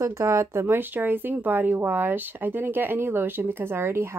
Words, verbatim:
also got the moisturizing body wash. I didn't get any lotion because I already